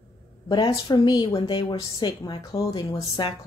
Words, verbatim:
But as for me, when they were sick, my clothing was sackcloth